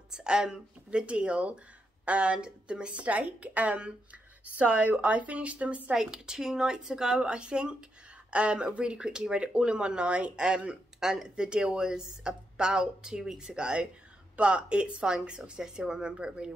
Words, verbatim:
um, the deal and the mistake. Um, so I finished the mistake two nights ago, I think. Um, I really quickly read it all in one night, um, and the deal was about two weeks ago, but it's fine because obviously I still remember it really well.